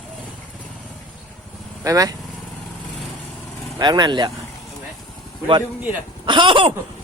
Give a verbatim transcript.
ไปไหมไปข้างนั้นเลยอ่ะบอลเอ้า